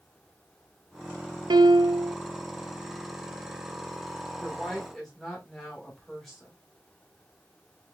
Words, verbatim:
The wife is not now a person.